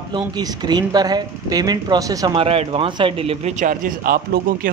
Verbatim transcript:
आप लोगों की स्क्रीन पर है। पेमेंट प्रोसेस हमारा एडवांस है, डिलीवरी चार्जेस आप लोगों के